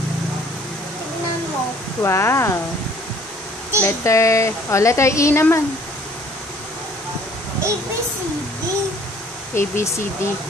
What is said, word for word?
Tignan mo. Wow. T. Letter, oh, letter E naman. A, B, C, D. A, B, C, D.